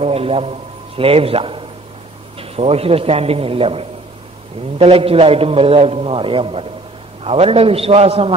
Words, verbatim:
എല്ലാം സ്ലേവ്സാണ്. Social standing ഇല്ല. അവർ ഇൻ്റലക്ച്വലായിട്ടും വലുതായിട്ടൊന്നും അറിയാൻ പാടില്ല. അവരുടെ വിശ്വാസം